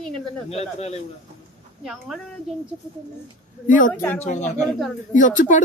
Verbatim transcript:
ഞങ്ങള് ജനിച്ചപ്പോ തന്നെ ഈ ഒച്ചപ്പാട്